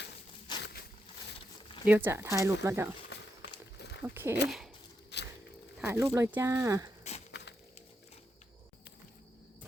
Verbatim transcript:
เดี๋ยวจะถ่ายรูปแล้วจ้ะโอเคถ่ายรูปเลยจ้า